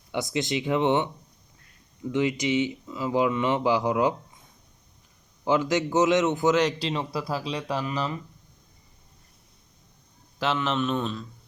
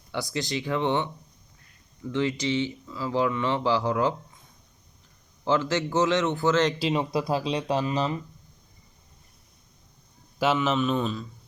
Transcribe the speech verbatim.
আজকে শিখাবো দুইটি বর্ণ বা হরফ। অর্ধেক গোলের উপরে একটি নোক্তা থাকলে তার নাম তার নাম নুন।